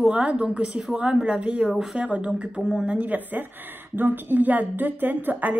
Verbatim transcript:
Sephora. Donc Sephora me l'avait offert donc pour mon anniversaire. Donc il y a deux teintes à